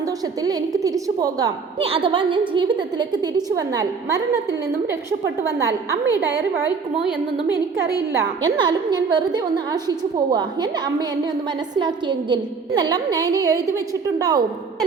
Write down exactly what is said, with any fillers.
സന്തോഷത്തിൽ എനിക്ക് തിരിച്ചു പോകാം. ഇനി അഥവാ ഞാൻ ജീവിതത്തിലേക്ക് തിരിച്ചു വന്നാൽ, മരണത്തിൽ നിന്നും രക്ഷപ്പെട്ടു വന്നാൽ അമ്മ ഡയറി വായിക്കുമോ എന്നൊന്നും എനിക്കറിയില്ല. എന്നാലും ഞാൻ വെറുതെ ഒന്ന് ആശിച്ചു പോവാ, എന്റെ അമ്മ എന്നെ ഒന്ന് മനസ്സിലാക്കിയെങ്കിൽ എന്നെല്ലാം നയന എഴുതി വെച്ചിട്ടുണ്ടാവും.